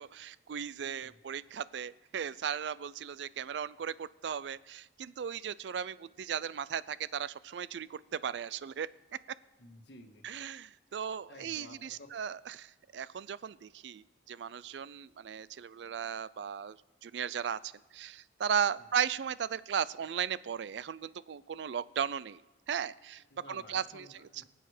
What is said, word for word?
কুইজে, পরীক্ষাতে স্যারেরা বলছিল যে ক্যামেরা অন করে করতে হবে। কিন্তু ওই যে চোরামি বুদ্ধি যাদের মাথায় থাকে তারা সবসময় চুরি করতে পারে আসলে। জি, জি। তো এই একদম আপনার কথা জিনিসটা এখন যখন দেখি যে মানুষজন মানে ছেলেপেলেরা বা জুনিয়র যারা আছেন তারা হুম, প্রায় সময় তাদের ক্লাস অনলাইনে পড়ে। এখন কিন্তু কো কোনো লকডাউনও নেই। হ্যাঁ? বা না, কোনো না ক্লাস এখন মিস হয়ে গেছে।